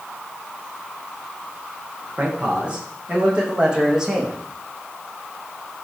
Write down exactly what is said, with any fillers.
Frank paused and looked at the ledger in his hand.